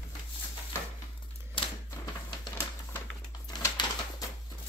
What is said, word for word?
(no speech)